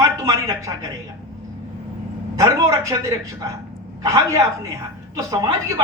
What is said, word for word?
तुम्हारी रक्षा करेगा। धर्मो रक्षते रक्षतः कहा गया आपने यहाँ, तो समाज की